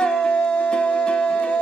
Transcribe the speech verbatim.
(no speech)